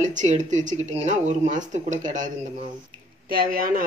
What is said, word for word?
அழிச்சு எடுத்து வச்சுக்கிட்டிங்கன்னா ஒரு மாதத்துக்கு கூட கெடாது இந்த மாவு. தேவையான